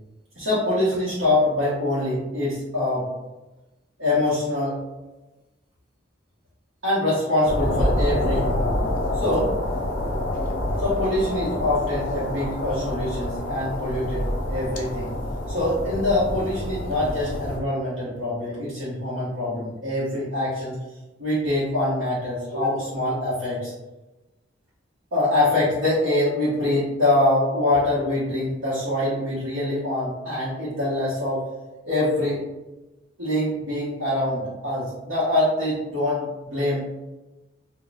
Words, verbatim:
Some police will stop by only its uh, emotional and responsible for everyone. So, so pollution is often a big uh, solutions and polluted everything. So in the pollution is not just environmental problem, it's a human problem. Every action we take on matters how small effects uh, affect the air we breathe, the water we drink, the soil we really on, and it the less of every link being around us. The earth is don't blame